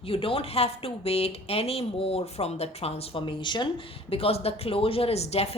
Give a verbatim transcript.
You don't have to wait any more from the transformation because the closure is definitely